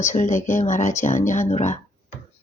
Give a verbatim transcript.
것을 내게 말하지 아니하노라.